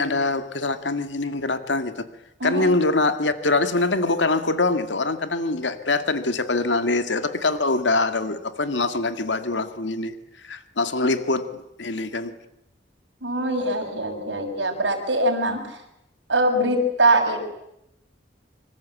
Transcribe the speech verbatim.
ada kecelakaan di sini kelihatan gitu. Kan hmm. yang jurnal, ya jurnalis sebenarnya bukan aku doang gitu. Orang kadang nggak kelihatan itu siapa jurnalis. Ya. Tapi kalau udah ada apa langsung ganti baju langsung ini, langsung liput ini kan. Oh iya iya iya iya. Berarti emang uh, berita itu